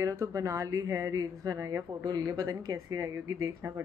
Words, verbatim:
तो बना ली है, रील्स बनाई है, फोटो ले लिया, पता नहीं कैसी आई होगी, देखना पड़ेगा।